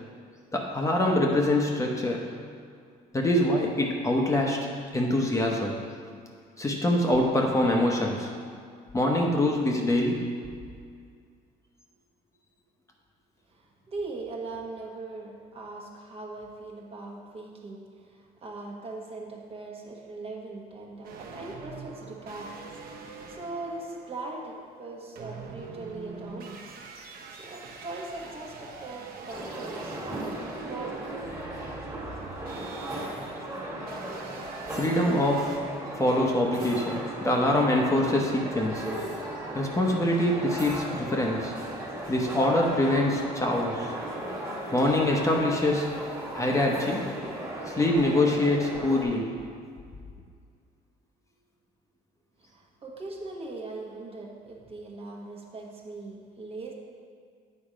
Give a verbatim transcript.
The alarm represents structure. That is why it outlasts enthusiasm. Systems outperform emotions. Morning proves this daily. The alarm never asks how I feel about waking. Uh, consent appears irrelevant and uh, any preference regardless. So this clarity is uh, brutally autonomous. So choice exists at controls, not Freedom of follows obligation. The alarm enforces sequence. Responsibility precedes preference. This order prevents chaos. Morning establishes hierarchy. Sleep negotiates poorly. occasionally I wonder if the alarm respects me less